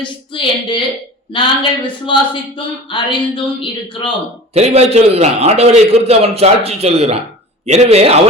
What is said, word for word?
கிறிஸ்து என்று நாங்கள் விசுவாசித்தும் அறிந்தும் இருக்கிறோம். தெளிவாய் சொல்கிறான். ஆண்டவரை குறித்து அவன் சாட்சி சொல்கிறான். எனவே அவர்